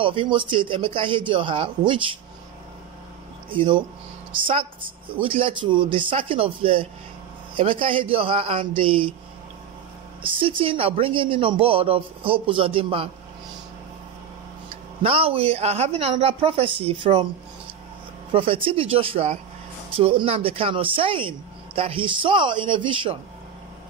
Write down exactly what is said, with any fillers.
of Imo State, Emeka Ihedioha, which, you know, sacked, which led to the sacking of the Emeka Ihedioha and the sitting or bringing in on board of Hope Uzodimma. Now we are having another prophecy from Prophet T B Joshua to Nnamdi Kanu, saying that he saw in a vision